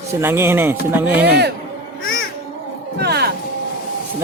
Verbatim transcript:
Senangin nih, senangin nih.